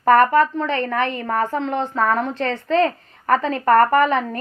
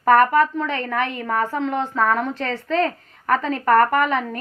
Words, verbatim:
పాపాత్ముడైన ఈ మాసంలో స్నానము చేస్తే అతని పాపాలన్నీ